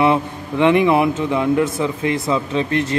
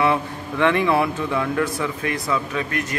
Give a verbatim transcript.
Now running on to the under surface of trapezium.